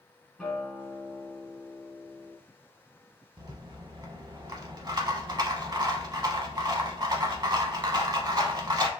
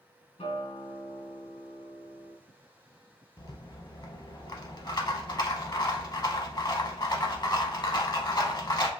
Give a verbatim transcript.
(no speech)